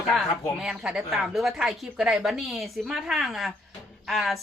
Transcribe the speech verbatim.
ครับผมแมนค่ะได้ตามหรือว่าถ่ายคลิปก็ได้บัดนี้สิมาทางอ่ะอ่า